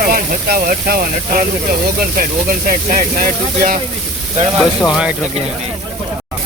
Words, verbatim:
સત્તાવન અઠાવન અઠાવન રૂપિયા ઓગણસાઠ ઓગણસાઠ સાઠ સાઠ રૂપિયા બસો સાઠ રૂપિયા